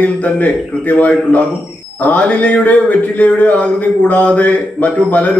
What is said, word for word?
തന്നെ കൃത്യമായിട്ടുണ്ടാകും. ആലിലയുടെ വെറ്റിലയുടെ ആകൃതി കൂടാതെ മറ്റു പല